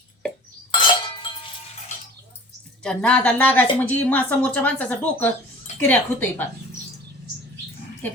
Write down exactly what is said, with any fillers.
त्या नादाला लागायचं म्हणजे मा समोरच्या माणसाचं डोकं किर्याक होतंय पार.